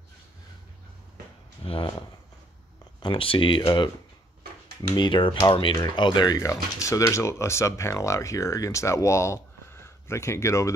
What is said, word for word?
Uh, I don't see a meter, power meter. Oh, there you go. So there's a, a sub panel out here against that wall, but I can't get over